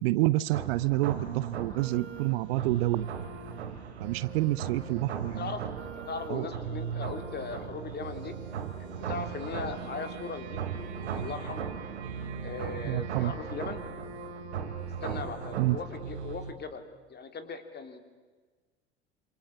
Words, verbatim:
بنقول بس احنا عايزين يا دوبك الضفه وغزه يكونوا مع بعض ودوله، فمش هترمي اسرائيل في البحر يعني. تعرف تعرف بمناسبه ان انت قلت حروب اليمن دي، تعرف ان انا معايا صوره لدي الله يرحمه في حرب اليمن. استنى ابعتها. هو في هو في الجبل يعني، كان كان